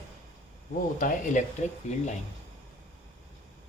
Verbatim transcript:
वो होता है इलेक्ट्रिक फील्ड लाइन।